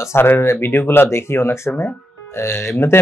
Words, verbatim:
স্যারের ভিডিওগুলো দেখি অনেক সময় এমনিতে